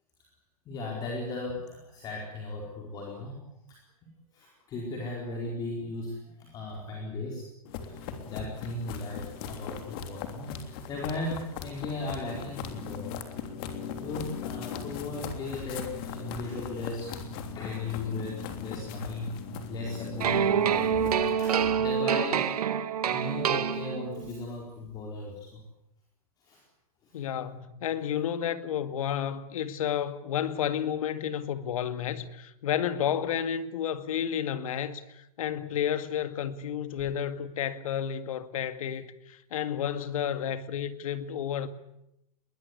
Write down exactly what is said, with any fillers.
Yeah, that is the sad thing about football. You know, cricket has very big use uh, fan base. That thing like about football. You know, that's why India are lacking football. So uh, football plays that individual less training, less less money, less support. That's why many player want to become a footballer also. Yeah, and you know that uh, wa- it's a one funny moment in a football match when a dog ran into a field in a match and players were confused whether to tackle it or pat it. And once the referee tripped over